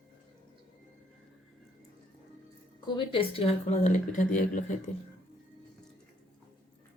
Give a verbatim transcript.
খুবই টেস্টি হয় খোলা জালি পিঠা দিয়ে এগুলো খেতে।